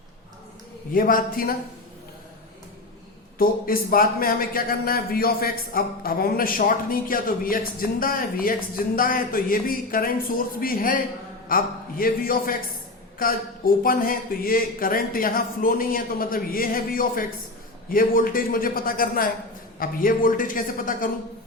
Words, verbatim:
ये बात थी ना। तो इस बात में हमें क्या करना है, v ऑफ x, अब अब हमने शॉर्ट नहीं किया तो vx जिंदा है, vx जिंदा है तो ये भी करंट सोर्स भी है। अब ये v ऑफ x का ओपन है तो ये करंट यहां फ्लो नहीं है, तो मतलब ये है v ऑफ x। ये वोल्टेज मुझे पता करना है। अब ये वोल्टेज कैसे पता करूं,